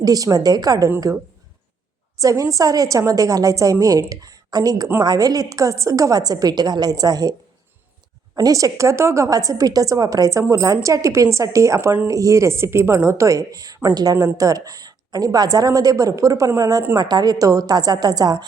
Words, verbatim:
डिशमध्ये काढून घेऊ. चवीनुसार याच्यामध्ये घालायचं आहे मीठ आणि मावेल इतकंच गव्हाचं पीठ घालायचं आहे. आणि शक्यतो गव्हाचं पीठच वापरायचं. मुलांच्या टिफिनसाठी आपण ही रेसिपी बनवतो आहे म्हटल्यानंतर आणि बाजारामध्ये भरपूर प्रमाणात मटार येतो ताजा ताजा,